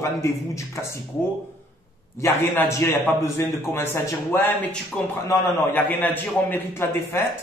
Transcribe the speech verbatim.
rendez-vous du classico. Il n'y a rien à dire, il n'y a pas besoin de commencer à dire « Ouais, mais tu comprends. » Non, non, non, il n'y a rien à dire, on mérite la défaite.